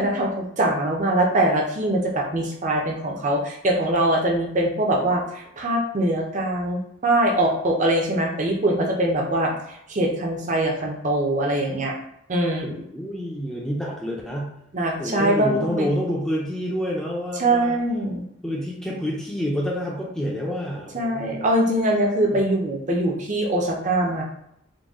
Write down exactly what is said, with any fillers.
ทำทุกจ๋ามากๆแล้วแต่ละที่มันจะแบบมีสไตล์เป็นของเขาอย่างของเราอะจะมีเป็นพวกแบบว่าภาคเหนือกลางใต้ออกตกอะไรใช่ไหมแต่ญี่ปุ่นเขาจะเป็นแบบว่าเขตคันไซกับคันโตอะไรอย่างเงี้ยอืมโอ้ยอันนี้หนักเลยนะหนักโอ้โหใช่ต้องดูต้องดูเป็นต้องดูพื้นที่ด้วยนะว่าใช่ ว่าพื้นที่แค่พื้นที่วัฒนธรรมก็เปลี่ยนแล้วว่าโอ้ใช่โหเอาจริงๆอันเนี้ยคือไปอยู่ไปอยู่ที่โอซาก้ามา